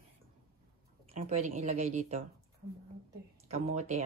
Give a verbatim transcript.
Ang pwedeng ilagay dito? Kamote. Kamote.